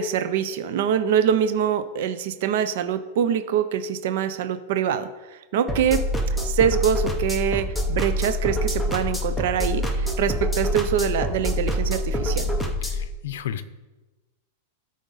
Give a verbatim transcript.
servicio, ¿no? No es lo mismo el sistema de salud público que el sistema de salud privado, ¿no? ¿Qué sesgos o qué brechas crees que se puedan encontrar ahí respecto a este uso de la, de la inteligencia artificial? Híjoles,